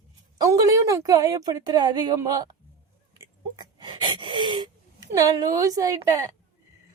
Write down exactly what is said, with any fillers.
உங்களையும் நான் காயப்படுத்துகிறேன் அதிகமாக. நான் லூஸ் ஆயிட்டேன்.